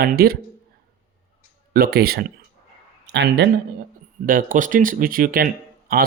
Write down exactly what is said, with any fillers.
and their location. And then the questions which you can ask